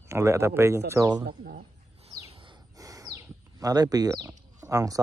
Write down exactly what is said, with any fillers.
lẹ tập pe cho ở đây bị ăn